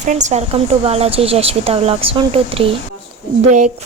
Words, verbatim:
Friends, welcome to Balaji Jashvita Vlogs one two three. Break